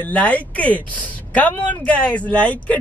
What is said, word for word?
like it. Come on guys, like it.